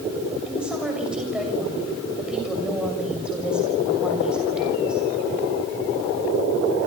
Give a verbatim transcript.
In the summer of eighteen thirty-one, the people of New Orleans were visited by one of these hotels.